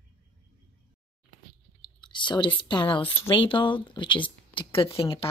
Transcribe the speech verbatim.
So this panel is labeled, which is the good thing about